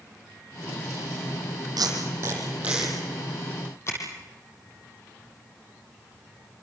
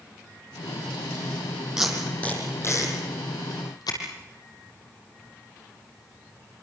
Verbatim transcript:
(no speech)